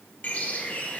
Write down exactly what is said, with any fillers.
(no speech)